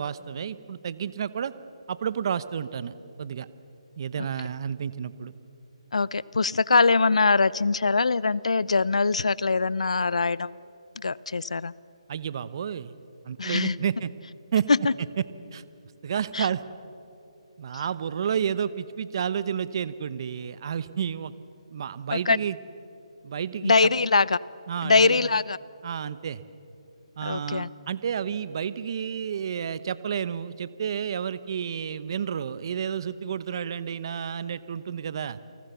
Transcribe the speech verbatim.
వాస్తవే. ఇప్పుడు తగ్గించినా కూడా అప్పుడప్పుడు రాస్తూ ఉంటాను కొద్దిగా. ఏదైనా ఓకే. అనిపించినప్పుడు. ఓకే. పుస్తకాలేమన్నా రచించారా? లేదంటే జర్నల్స్ అట్లా ఏదన్నా రాయడం గా చేసారా? అయ్య బాబోయ్! అంత లేదండి. పుస్తకాలు కాదు. నా బుర్రలో ఏదో పిచ్చి పిచ్చి ఆలోచనలొచ్చాయనుకోండి. అవి ఒక్ మ ఒక బయటికి బయటికి చెప్ డైరీలాగా. ఆ! డైరీలాగా. ఆ! అంతే. ఓకే ఆహ్, అండి. అంటే అవి బయటికి చెప్పలేను. చెప్తే ఎవరికీ వినరు. ఇదేదో సుత్తి కొడుతున్నాడులెండి ఈయన అన్నట్టు ఉంటుంది కదా!